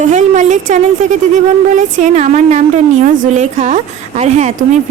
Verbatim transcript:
Sohel Mallick channel থেকে দিদি বোন বলেছেন আমার নামটা নিও জুলেখা। আর হ্যাঁ, তুমি